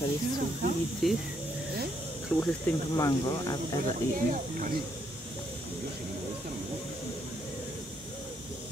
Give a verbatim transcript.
Very sweet, closest thing to mango I've ever eaten.